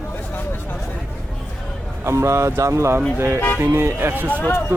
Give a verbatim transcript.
আমরা জানলাম যে তিনি একশো সত্তর